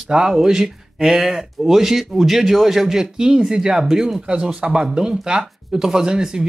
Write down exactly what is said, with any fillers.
tá? Hoje, é, hoje, o dia de hoje é o dia quinze de abril, no caso é um sabadão, tá? Eu tô fazendo esse